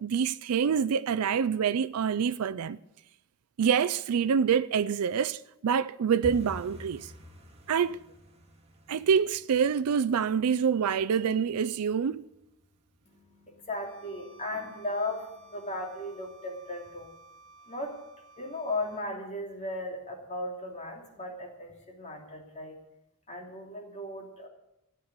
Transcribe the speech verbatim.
these things, they arrived very early for them. Yes, freedom did exist, but within boundaries. And I think still those boundaries were wider than we assume. Exactly, and love probably looked different too. Not, you know, all marriages were about romance, but affection mattered, like, and women wrote